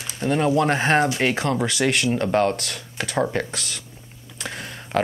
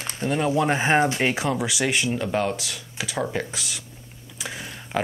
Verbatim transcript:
And then I want to have a conversation about guitar picks.